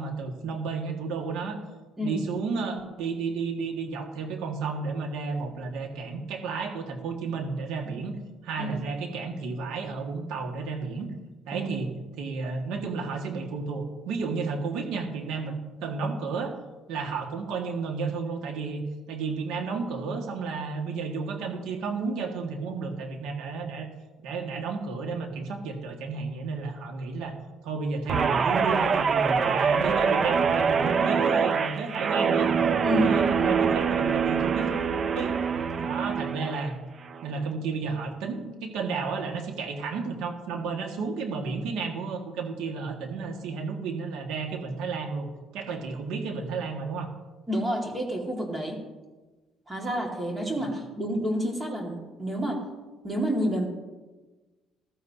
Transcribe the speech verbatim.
mà từ Phnom Penh, cái thủ đô của nó, Ừ. đi xuống ờ, đi đi đi đi đi dọc theo cái con sông để mà ra, một là ra cảng Cát Lái của thành phố Hồ Chí Minh để ra biển, hai là Ừ. ra cái cảng Thị Vải ở Vũng Tàu để ra biển. Đấy thì thì ờ, nói chung là họ sẽ bị phụ thuộc. Ví dụ như thời Covid nha, Việt Nam mình từng đóng cửa là họ cũng coi như ngừng giao thương luôn, tại vì tại vì Việt Nam đóng cửa xong là bây giờ dù có Campuchia có muốn giao thương thì cũng không được, tại Việt Nam đã đã đã đã đóng cửa để mà kiểm soát dịch rồi chẳng hạn vậy, nên là họ nghĩ là thôi bây giờ thay vì hướng đi ra con đường là đi qua Việt Nam hoặc là đi hướng đi ờ, tới Hải Quan đi, Ừ. thì ờ, họ đi các đường là chưa biết. Đó, thành ra là nên là Campuchia bây giờ họ tính cái kênh đào á là nó sẽ chạy thẳng từ trong Phnom Penh nó xuống cái bờ biển phía nam của của Campuchia là ở tỉnh ờ, Sihanouk Vin, đó là ra cái vịnh Thái Lan luôn. Chắc là chị cũng biết cái vịnh Thái Lan mà đúng không? Đúng rồi, chị biết cái khu vực đấy. Hóa ra là thế. Nói chung là đúng đúng chính xác là nếu mà nếu mà nhìn về